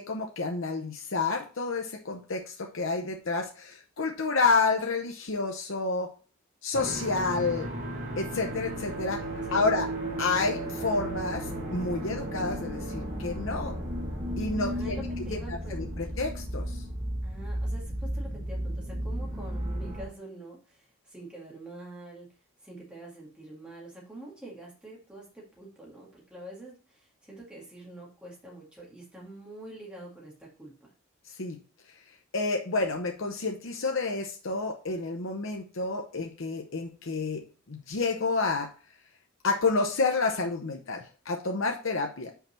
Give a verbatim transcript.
como que analizar todo ese contexto que hay detrás, cultural, religioso, social, etcétera, etcétera. Ahora, hay formas muy educadas de decir que no, y no Ah, lo tiene que que te iba a llenarse de preguntar. pretextos. Ah, o sea, es justo lo que te iba a preguntar. O sea, ¿cómo comunicas un no sin quedar mal, sin que te haga sentir mal? O sea, ¿cómo llegaste tú a este punto, no? Porque a veces siento que decir no cuesta mucho y está muy ligado con esta culpa. Sí. Eh, bueno, me concientizo de esto en el momento en que, en que llego a, a conocer la salud mental, a tomar terapia.